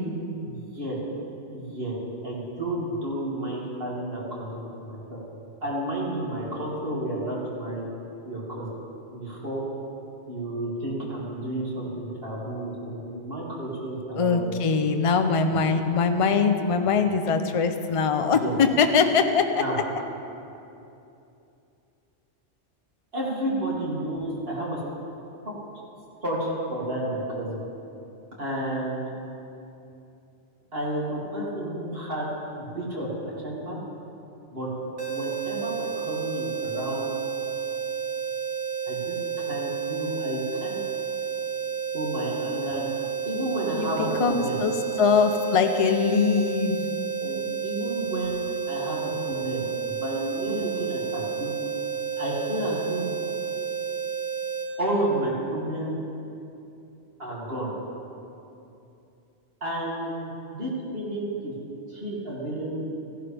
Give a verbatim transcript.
Yes, yes. I don't don't mind having that conversation with myself. And mind you, my culture, we are allowed to marry your cousin before you think I'm doing something taboo or something. My culture is allowed us to Okay, now my mind, my mind, my mind is at rest now. yes. Now everybody knows I have a soft spot for that my cousin. And I am a person who has a bit of a temper, but whenever my cousin is around, I just can't, you know, I can't show my anger. Even when I You have a become problem, so soft like a leaf. yes, even when I have a problem, by me looking at Atiku, I feel as if all of my problems are gone. And this feeling is still available